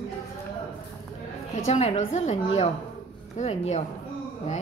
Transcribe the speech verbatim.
Ở trong này nó rất là nhiều, rất là nhiều. Đấy.